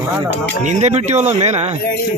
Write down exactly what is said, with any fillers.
ನಿಂದೆ ಬಿಟ್ಟಿವಲ್ಲ ಮೇನಾ